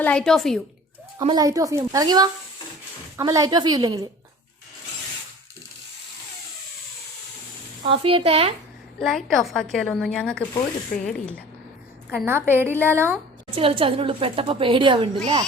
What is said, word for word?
Light of ചെയ്യൂ. അമ്മ light of ചെയ്യും. ഇറങ്ങി വാ. അമ്മ ലൈറ്റ് ഓഫ് ചെയ്യൂല്ലെങ്കിൽ ഓഫ് ചെയ്യട്ടെ. ലൈറ്റ് ഓഫ് ആക്കിയാലൊന്നും ഞങ്ങൾക്ക് ഇപ്പോൾ ഒരു പേടിയില്ല. കണ്ണാ പേടിയില്ലല്ലോ. കളിച്ച് കളിച്ച് അതിനുള്ളിൽ പെട്ടപ്പോൾ പേടിയാവുന്നുണ്ടല്ലേ.